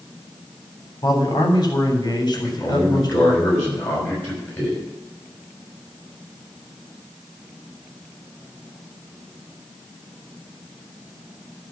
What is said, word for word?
While the armies were engaged with the utmost regard as an object of pity.